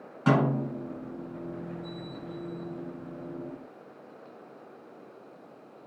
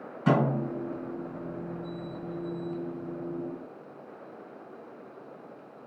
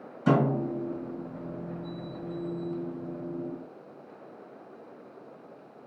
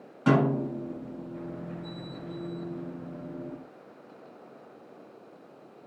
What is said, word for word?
(no speech)